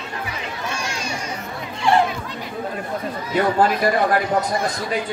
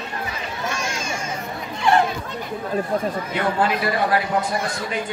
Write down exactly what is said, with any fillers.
यो monitor अगाडि बक्सेको सिधै